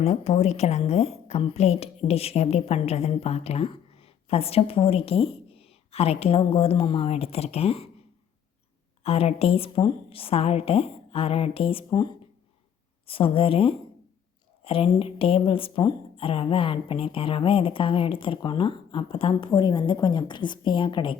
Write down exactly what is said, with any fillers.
பூரிக்கிழங்கு complete dish எப்படி பண்ணுறதுன்னு பார்க்கலாம். ஃபஸ்ட்டு பூரிக்கு அரை கிலோ கோதுமை மாவு எடுத்திருக்கேன். அரை டீஸ்பூன் சால்ட்டு, அரை டீஸ்பூன் சுகரு, ரெண்டு டேபிள் ஸ்பூன் ரவை ஆட் பண்ணியிருக்கேன். ரவை எதுக்காக எடுத்துருக்கோன்னா அப்போ தான் பூரி வந்து கொஞ்சம் கிறிஸ்பியாக கிடைக்கும்.